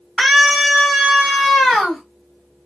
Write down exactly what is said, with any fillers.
(no speech)